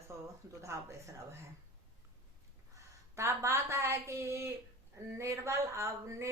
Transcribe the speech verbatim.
तो दूधा ऑपरेशन अब है। तब बात है कि निर्बल अब